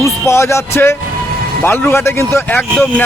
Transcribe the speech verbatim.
juice পাওয়া যাচ্ছে বালুরঘাটে কিন্তু একদম